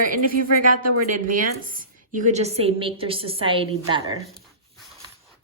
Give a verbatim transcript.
And if you forgot the word advance, you could just say make their society better.